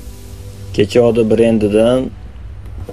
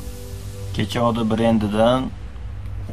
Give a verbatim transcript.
Kechodi brendidan